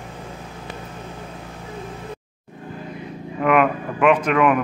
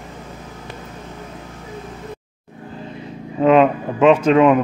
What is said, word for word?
Uh, I buffed it on the